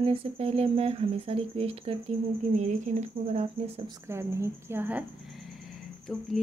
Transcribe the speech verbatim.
करने से पहले मैं हमेशा रिक्वेस्ट करती हूँ कि मेरे चैनल को अगर आपने सब्सक्राइब नहीं किया है तो प्लीज़